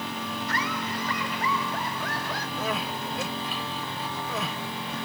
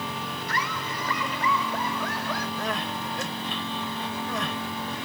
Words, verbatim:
(no speech)